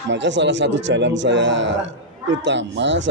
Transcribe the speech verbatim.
Maka salah satu jalan saya utama